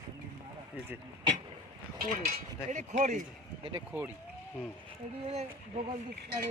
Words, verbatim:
এই যে খড়ি, এটা খড়ি, এটা খড়ি হুম এই যে বগল দিকে